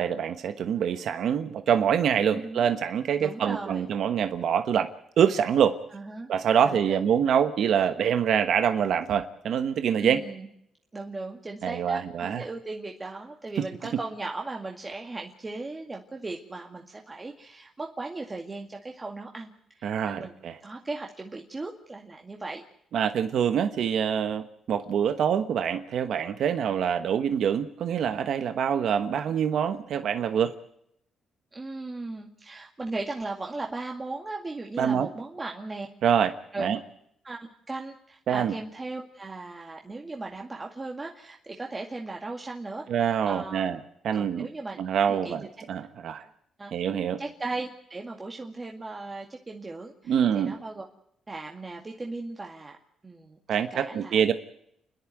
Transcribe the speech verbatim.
Đây là bạn sẽ chuẩn bị sẵn một cho mỗi ngày luôn, lên sẵn cái cái Đúng phần phần rồi. cho mỗi ngày và bỏ tủ lạnh, ướp sẵn luôn. À há, Và sau đó đúng, thì, à, đúng. muốn nấu chỉ là đem ra rã đông rồi làm thôi, cho nó tiết kiệm thời gian. Ừm, đúng, đúng, chính Hay xác quá, đó, hay mình sẽ quá. ưu tiên việc đó. Tại vì mình có con nhỏ mà, mình sẽ hạn chế được cái việc mà mình sẽ phải mất quá nhiều thời gian cho cái khâu nấu ăn, và Rồi, mình OK. có kế hoạch chuẩn bị trước là là như vậy. Mà thường thường á thì, ờ, một bữa tối của bạn, theo bạn thế nào là đủ dinh dưỡng? Có nghĩa là ở đây là bao gồm bao nhiêu món theo bạn là vừa? Ừm, mình nghĩ rằng là vẫn là ba món á, ví dụ như ba là món. một món mặn nè, Rồi, rồi món, mặn. a, canh, à, Canh. kèm theo là nếu như mà đảm bảo thêm á, thì có thể thêm là rau xanh nữa. Rau Ờ, nè, còn canh, nếu như mà mà điều rau kiện và thì thêm à, rồi, à, hiểu, hiểu. trái cây để mà bổ sung thêm, ơ, chất dinh dưỡng, thì Ừm. nó bao gồm đạm nè, vitamin và, ừm, Khoáng chất cả này là kia, đúng